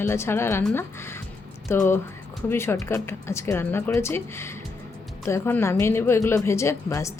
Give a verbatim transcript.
ঝামেলা ছাড়া রান্না, তো খুবই শর্টকাট আজকে রান্না করেছি। তো এখন নামিয়ে নেব এগুলো ভেজে, বাস